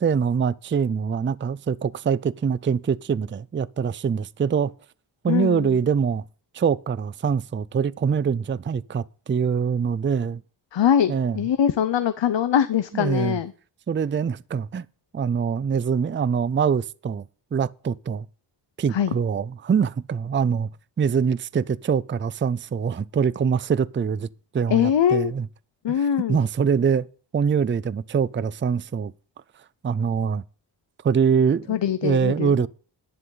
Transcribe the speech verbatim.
生の、まあ、チームは、なんかそういう国際的な研究チームでやったらしいんですけど、哺乳うん。類でも腸から酸素を取り込めるんじゃないかっていうので、はい。ええ、えー、そんなの可能なんですかええ、ね。それでなんか、あの、ネズミ、あの、マウスとラットとピッはい。グを、なんか、あの、水につけて腸から酸素を取り込ませるという実験えをやって、ー、うん。まあ、それで、哺乳類でも腸から酸素を、あの、取り、取り入れれる。えーうる